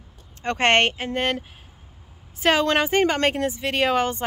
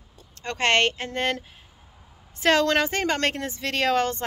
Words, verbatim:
Okay, and then, so when I was thinking about making this video, I was like,